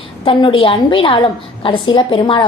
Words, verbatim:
தன்னுடைய அன்பினாலும் கடைசியில பெருமாள்